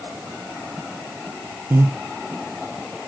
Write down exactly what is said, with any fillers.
Mm.